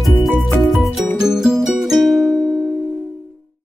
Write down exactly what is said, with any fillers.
(no speech)